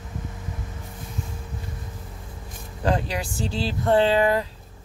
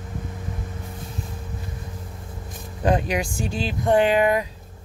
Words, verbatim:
Got your C D player.